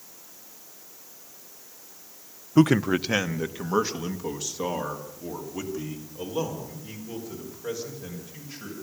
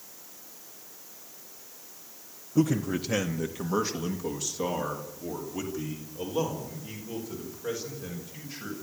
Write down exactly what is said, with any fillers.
Who can pretend that commercial imposts are, or would be, alone equal to the present and future